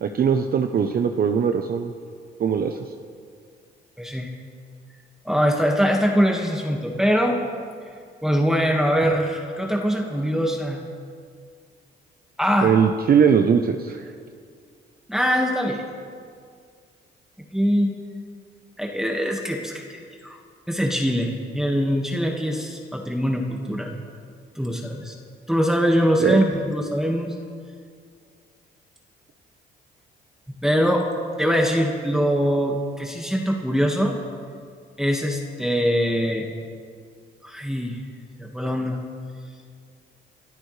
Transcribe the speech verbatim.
Aquí no se están reproduciendo por alguna razón. ¿Cómo lo haces? Pues sí. Ah, está, está, está curioso ese asunto. Pero, pues bueno, a ver, ¿qué otra cosa curiosa? Ah. El chile en los dulces. Ah, eso está bien. Aquí, es que, pues, ¿qué te digo? Es el chile. Y el chile aquí es patrimonio cultural. Tú lo sabes. Tú lo sabes, yo lo sé, sí. Lo sabemos. Pero te voy a decir, lo que sí siento curioso es este... Ay, se fue la onda.